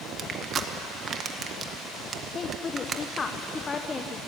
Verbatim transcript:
Thanks for the free top. Keep our pancakes.